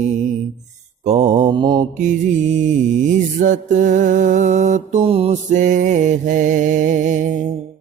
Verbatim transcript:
कौमों की इज्जत तुमसे है।